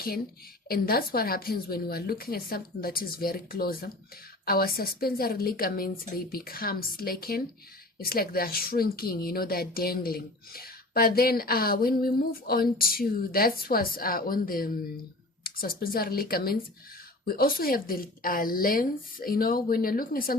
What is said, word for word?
keen, and that's what happens when we are looking at something that is very close. Our suspensory ligaments, they become slackened. It's like they're shrinking, you know, they're dangling. But then uh, when we move on to, that was uh, on the um, suspensory ligaments, we also have the uh, lens. You know, when you're looking at something